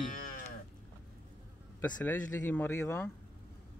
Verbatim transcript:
بس العجلة هي مريضة